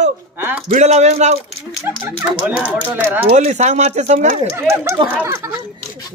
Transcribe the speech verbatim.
వీడియోలో అవేం రావు, only song మార్చేస్తాం.